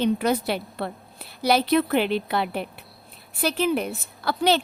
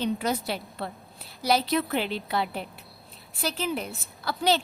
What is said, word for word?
interest debt पर, like your credit card debt. Second is अपने